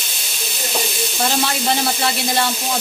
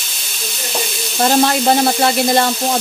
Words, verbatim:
Para maiba na mas lagi na lang pong